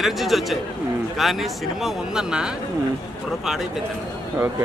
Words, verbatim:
Energies వచ్చాయి కానీ cinema ఉందన్న బుర్ర పాడైపోయిందన్న.